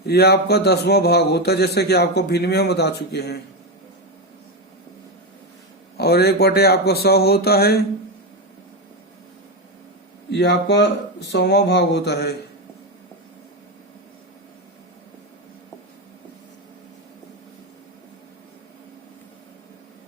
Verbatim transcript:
ये आपका दसवां भाग होता है, जैसे कि आपको भिन्न में हम बता चुके हैं। और एक बटे आपका सौ होता है, ये आपका सौवां भाग होता है।